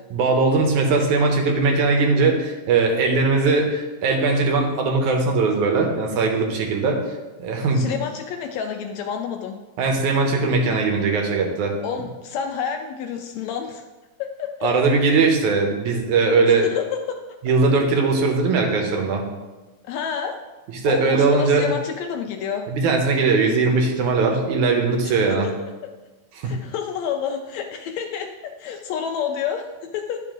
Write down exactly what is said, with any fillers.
bağlı olduğumuz için mesela Süleyman Çakır bir mekana gelince e, ellerimizi el pençe divan adamın karşısına duruyoruz böyle. Yani saygılı bir şekilde. Süleyman Çakır mekana girince anlamadım. Yani Süleyman Çakır mekana girince gerçekten. Oğlum sen hayal mi görüyorsun lan? Arada bir geliyor işte. Biz e, öyle yılda dört kere buluşuyoruz dedim ya arkadaşlarımla. Ha? İşte o, öyle olunca... Süleyman Çakır da mı geliyor? Bir tanesine geliyor. yüzde yirmi beş ihtimali var. İlla birini tutuyor yani. Allah Allah. Sonra ne oluyor?